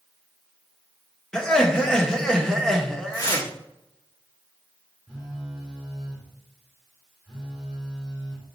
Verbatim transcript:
(no speech)